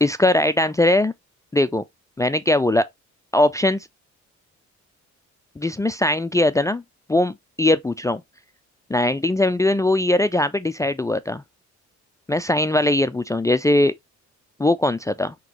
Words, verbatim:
इसका right answer है, देखो मैंने क्या बोला, ऑप्शंस जिसमें साइन किया था ना वो ईयर पूछ रहा हूँ। नाइनटीन सेवेंटी वन वो ईयर है जहाँ पे डिसाइड हुआ था, मैं साइन वाला ईयर पूछ रहा हूँ। जैसे वो कौन सा था,